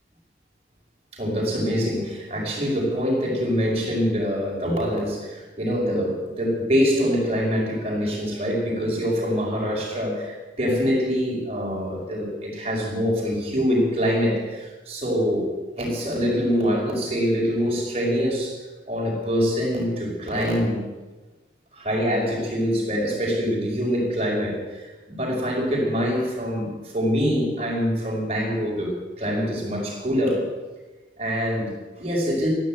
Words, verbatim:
Oh, that's amazing. Actually, the point that you mentioned, uh, Kapal, is you know the the based on the climatic conditions, right? Because you're from Maharashtra, definitely uh, the it has more of a humid climate, so it's a little more. I would say a little more strenuous on a person to climb high altitudes, where especially with the humid climate. But if I look at my from for me, I'm from Bangalore. The climate is much cooler, and yes, it is